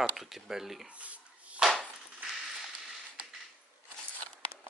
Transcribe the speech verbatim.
Ciao a tutti belli.